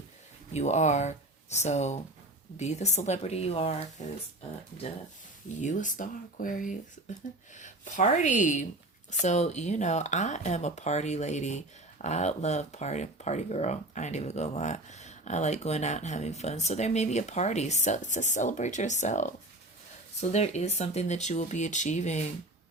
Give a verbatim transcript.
you are. So be the celebrity you are, because uh, duh, you a star, Aquarius. Party. So, you know, I am a party lady. I love party, party girl. I ain't even gonna lie. I like going out and having fun. So there may be a party. So to celebrate yourself. So there is something that you will be achieving